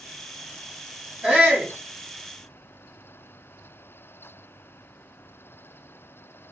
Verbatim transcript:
Hey!